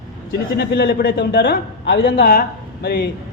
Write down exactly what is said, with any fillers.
చిన్న చిన్న పిల్లలు ఎప్పుడైతే ఉంటారో ఆ విధంగా మరి